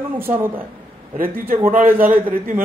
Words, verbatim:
नुकसान होत आहे। रेतीचे घोटाळे झाले, रेती